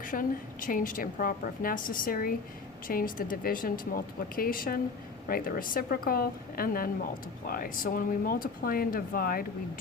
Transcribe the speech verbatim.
Change to improper if necessary. Change the division to multiplication. Write the reciprocal and then multiply. So when we multiply and divide, we